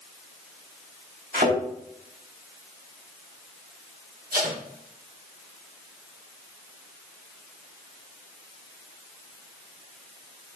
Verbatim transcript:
(no speech)